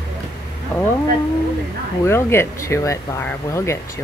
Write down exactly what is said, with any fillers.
Oh, we'll get to it, Barb. We'll get to it.